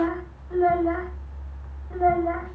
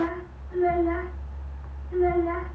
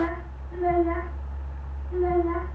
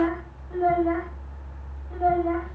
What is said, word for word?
la la la la.